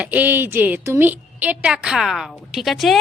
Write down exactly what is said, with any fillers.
এই যে তুমি এটা খাও, ঠিক আছে?